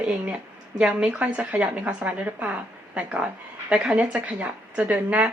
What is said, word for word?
เองเนี่ยยังไม่ค่อยจะขยับในความสัมพันธ์หรือเปล่าแต่ก่อนแต่คราวนี้จะขยับจะเดินหน้า